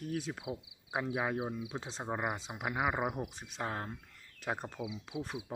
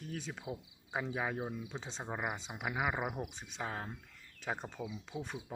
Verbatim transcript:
ยี่สิบหกกันยายนพุทธศักราชสองพันห้าร้อยหกสิบสามจากกระผมผู้ฝึก